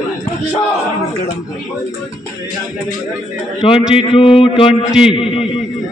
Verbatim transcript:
twenty-two twenty